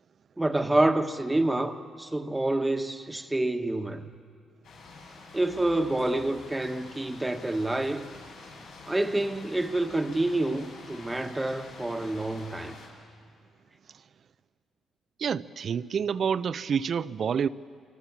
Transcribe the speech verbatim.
But the heart of cinema should always stay human. If uh, Bollywood can keep that alive, I think it will continue to matter for a long time. Yeah, thinking about the future of Bollywood.